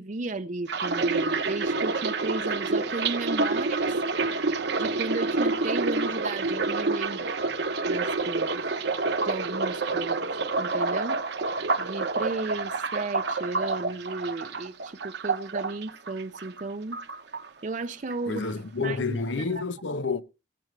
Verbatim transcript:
vi ali também, desde que eu tinha três anos. Eu tenho memórias de quando eu tinha três anos de idade. Eu me lembro das coisas, de algumas coisas, entendeu? De três, sete anos e, e tipo, coisas da minha infância. Então, eu acho que é o... Coisas boas e ruins ou só boas?